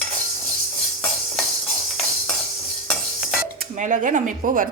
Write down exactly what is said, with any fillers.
மிளகை நம்ம இப்போ வறு